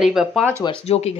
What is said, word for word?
करीब पाँच वर्ष जो कि